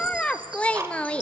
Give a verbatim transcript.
Aku yang mau.